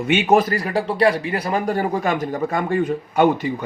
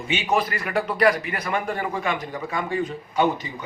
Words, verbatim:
વી cos ત્રીસ ઘટક તો ક્યાં છે? બીને સમાંતર એનું કોઈ કામ છે નહીં. આપણે કામ કર્યું છે, આવું જ થયું.